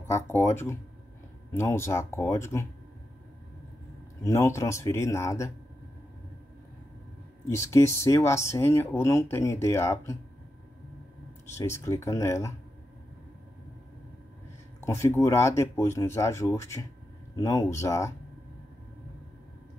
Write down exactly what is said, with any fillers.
colocar código, não usar código, não transferir nada, esqueceu a senha ou não tem I D App, vocês clicam nela, configurar, depois nos ajustes, não usar,